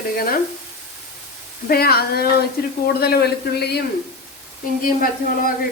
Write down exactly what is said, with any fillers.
എടുക്കണം. അപ്പം ഇച്ചിരി കൂടുതൽ വെളുത്തുള്ളിയും ഇഞ്ചിയും പച്ചമുളകൊക്കെ